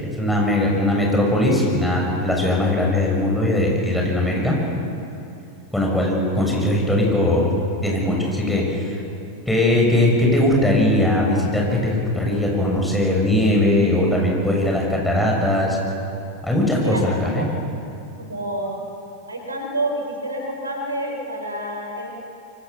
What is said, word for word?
Es una, una metrópolis, una de las ciudades más grandes del mundo y de, y de Latinoamérica, con lo cual con sitios históricos tienes mucho. Así que, ¿qué, qué, qué te gustaría visitar? ¿Qué te gustaría conocer? ¿Nieve? O también puedes ir a las cataratas. Hay muchas cosas acá, ¿eh?